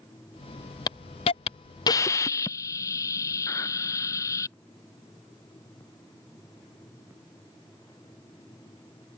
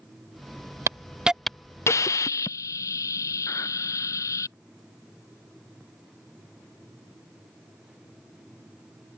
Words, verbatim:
(no speech)